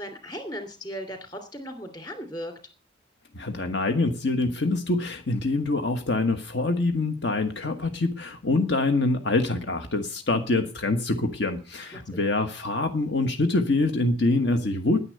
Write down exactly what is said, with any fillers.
Seinen eigenen Stil, der trotzdem noch modern wirkt. Ja, deinen eigenen Stil, den findest du, indem du auf deine Vorlieben, deinen Körpertyp und deinen Alltag achtest, statt jetzt Trends zu kopieren. Macht Sinn. Wer Farben und Schnitte wählt, in denen er sich wohl